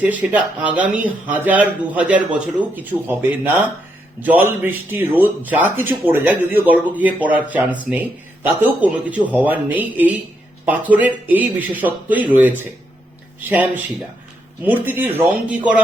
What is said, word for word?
সেটা আগামী হাজার দু হাজার বছরেও কিছু হবে না। জল বৃষ্টি রোদ যা কিছু পড়ে যাক, যদিও গর্ভগৃহে পড়ার চান্স নেই, তাতেও কোনো কিছু হওয়ার নেই। এই পাথরের এই বিশেষত্বই রয়েছে। শ্যামশিলা মূর্তিটির রং কি করা